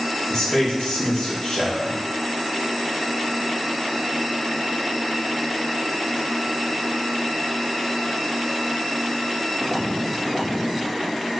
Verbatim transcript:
His face seems to shadow.